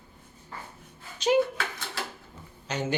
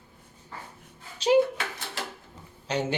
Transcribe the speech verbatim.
Ching! Ay, hindi.